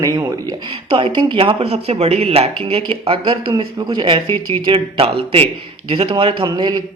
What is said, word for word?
नहीं हो रही है। तो आई थिंक यहाँ पर सबसे बड़ी लैकिंग है कि अगर तुम इसमें कुछ ऐसी चीज़ें डालते जिसे तुम्हारे थंबनेल